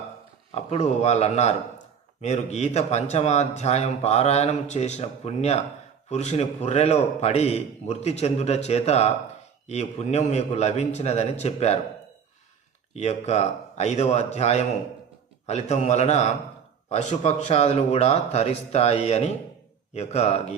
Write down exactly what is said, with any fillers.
అప్పుడు వాళ్ళు అన్నారు, మీరు గీత పంచమాధ్యాయం పారాయణం చేసిన పుణ్య పురుషుని పుర్రెలో పడి మృతి చెందుట చేత ఈ పుణ్యం మీకు లభించినదని చెప్పారు. ఈ యొక్క ఐదవ అధ్యాయము ఫలితం వలన పశుపక్షాదులు కూడా తరిస్తాయి అని ఈ యొక్క